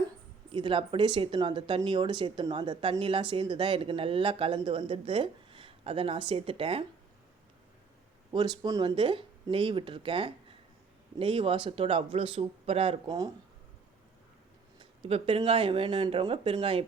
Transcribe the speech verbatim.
இதில் அப்படியே சேர்த்துணும், அந்த தண்ணியோடு சேர்த்துணும். அந்த தண்ணிலாம் சேர்ந்து தான் எனக்கு நல்லா கலந்து வந்துடுது. அதை நான் சேர்த்துட்டேன். ஒரு ஸ்பூன் வந்து நெய் விட்டுருக்கேன். நெய் வாசத்தோடு அவ்வளோ சூப்பராக இருக்கும். இப்போ பெருங்காயம் வேணுன்றவங்க பெருங்காயம்